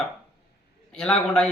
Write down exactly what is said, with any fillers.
ఎలాగుండాయి